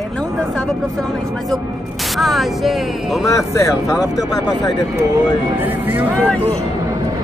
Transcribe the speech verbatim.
Não dançava profissionalmente, mas eu... Ah, gente... Ô Marcelo, fala pro teu pai pra sair depois. Ele viu e voltou.